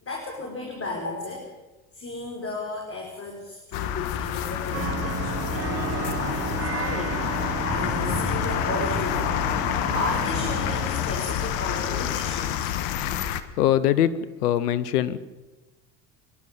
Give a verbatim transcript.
That's a good way to balance it, seeing the efforts to fulfill the language and inspiring, uh, seeing the original artificially specific conversations. Uh, they did uh, mention